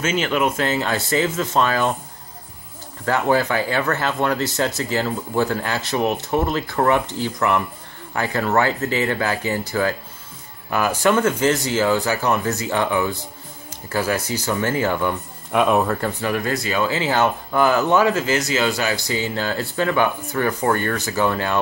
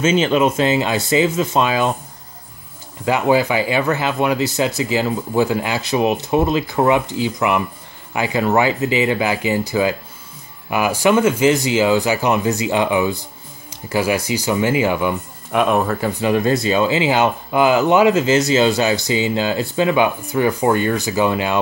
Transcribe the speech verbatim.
Convenient little thing. I save the file. That way, if I ever have one of these sets again with an actual totally corrupt EEPROM, I can write the data back into it. Uh, some of the Vizios, I call them Vizi-uh-ohs, because I see so many of them. Uh-oh, here comes another Vizio. Anyhow, uh, a lot of the Vizios I've seen, uh, it's been about three or four years ago now,